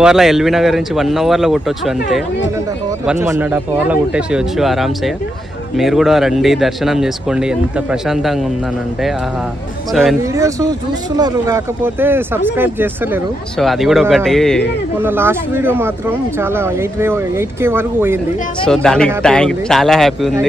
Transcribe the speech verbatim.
అవర్లో ఎల్బీ నగర్ నుంచి వన్ అవర్లో కొట్టవచ్చు అంతే. వన్ వన్ అండ్ హాఫ్ అవర్లో కొట్టేసేయచ్చు ఆరామ్సే. మీరు కూడా రండి, దర్శనం చేసుకోండి. ఎంత ప్రశాంతంగా ఉందనంటే ఆహా. సో వీడియోస్ చూస్తున్నారు కాకపోతే సబ్స్క్రైబ్ చేస్తలేరు. సో అది కూడా ఒకటి. మొన్న లాస్ట్ వీడియో మాత్రం చాలా ఎయిట్ ఎయిట్ కే వరకు పోయింది. సో దానికి థ్యాంక్ చాలా హ్యాపీ ఉంది.